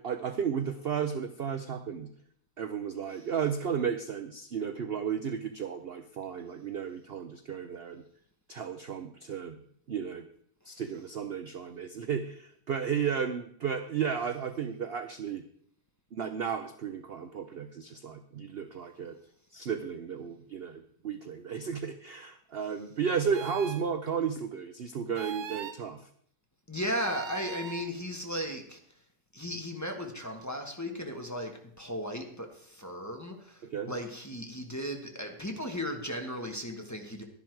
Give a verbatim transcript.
I, I think with the first, when it first happened, everyone was like, oh, it kind of makes sense. You know, people were like, well, he did a good job, like, fine. Like, we know he can't just go over there and tell Trump to, you know, stick it with the sun don't shine, basically. But he, um, but yeah, I, I think that actually, like, now it's proving quite unpopular because it's just like, you look like a snivelling little, you know, weakling, basically. Um, but yeah, so how's Mark Carney still doing? Is he still going, going tough? Yeah, I, I mean, he's like, he, he met with Trump last week and it was like polite but firm. Okay. Like he, he did, uh, people here generally seem to think he did